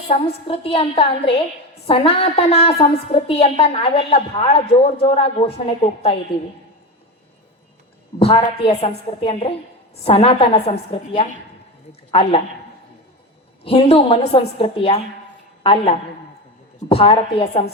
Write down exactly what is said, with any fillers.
ಸಂಸ್ಕೃತಿ ಅಂತ ಅಂದ್ರೆ ಸನಾತನ ಸಂಸ್ಕೃತಿ ಅಂತ ನಾವೆಲ್ಲ ಬಹಳ ಜೋರ್ ಜೋರಾಗಿ ಘೋಷಣೆ ಕೂಗ್ತಾ ಇದ್ದೀವಿ. ಭಾರತೀಯ ಸಂಸ್ಕೃತಿ ಅಂದ್ರೆ ಸನಾತನ ಸಂಸ್ಕೃತಿಯ ಅಲ್ಲ, ಹಿಂದೂ ಮನು ಸಂಸ್ಕೃತಿಯ ಅಲ್ಲ, ಭಾರತೀಯ ಸಂಸ್ಕೃತಿ